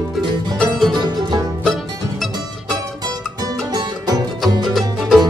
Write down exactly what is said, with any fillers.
(no speech)